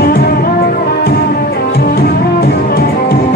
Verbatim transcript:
(no speech)